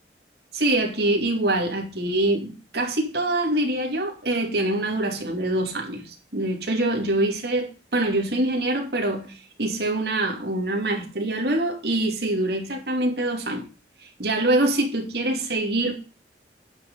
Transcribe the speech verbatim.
Sí, aquí igual, aquí casi todas, diría yo, eh, tienen una duración de dos años. De hecho, yo, yo hice, bueno, yo soy ingeniero, pero hice una, una maestría luego y sí, duré exactamente dos años. Ya luego, si tú quieres seguir